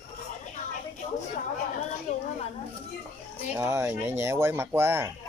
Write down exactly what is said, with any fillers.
Rồi nhẹ nhẹ quay mặt qua.